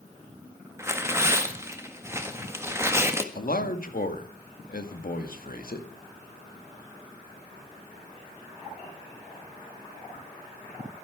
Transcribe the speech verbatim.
A large order, as the boys phrase it.